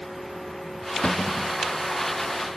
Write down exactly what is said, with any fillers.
(no speech)